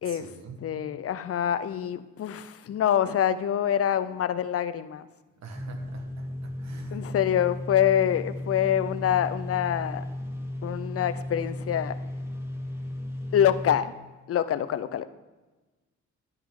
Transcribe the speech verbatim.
Sí. Este, ajá, y uf, no, o sea, yo era un mar de lágrimas. En serio, fue, fue una, una, una experiencia loca, loca, loca, loca, loca.